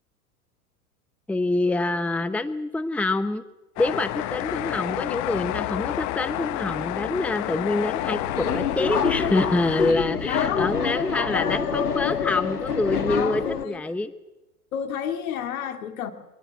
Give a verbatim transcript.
Thì, à, đánh phấn hồng, nếu mà thích đánh phấn hồng, có những người người ta hổng có thích đánh phấn hồng, đánh, a, tự nhiên đánh hai cái cục đánh chét là hổng đánh, hay là đánh phấn phớt hồng, có người nhiều người thích vậy. Tôi thấy á chỉ cần